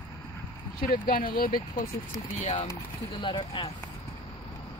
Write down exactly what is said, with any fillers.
Should have gone a little bit closer to the um, to the letter F.